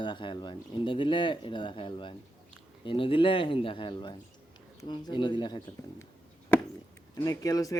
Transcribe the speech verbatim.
এটা খেয়াল বাইন ইন্দা দিলে এটা খেয়াল বাইন এনে দিলে হিন্দা খেয়াল বাইন এনে দিলে খাইতে পারেন না এনে কেলো